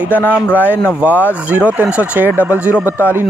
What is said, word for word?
ਇਹਦਾ ਨਾਮ ਰਾਏ ਨਵਾਜ਼। ਜ਼ੀਰੋ ਤਿੰਨ ਸੌ ਛੇ ਡਬਲ ਜ਼ੀਰੋ ਬਤਾਲੀ